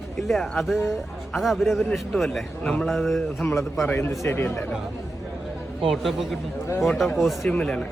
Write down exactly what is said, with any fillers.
ഇല്ല, അത് അത് അവരവരുടെ ഇഷ്ടമല്ലേ, നമ്മളത് നമ്മളത് പറയുന്നത് ശരിയല്ലല്ലോ. Photo photo കോസ്റ്റ്യൂമിലാണ്.